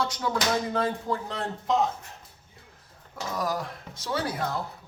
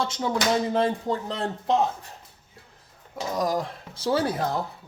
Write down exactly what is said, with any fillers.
Watch number ninety-nine point nine five. Uh, so anyhow,